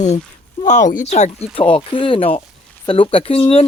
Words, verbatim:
ว้าวอีถักอีถอคือเนาะสรุปก็คือเงิน